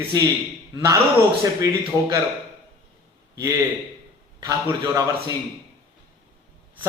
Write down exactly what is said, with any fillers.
किसी नारू रोग से पीड़ित होकर ये ठाकुर जोरावर सिंह